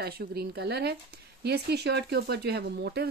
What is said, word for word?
टैशू green colour है। ये इसकी शर्ट के ऊपर जो है वो मोटिव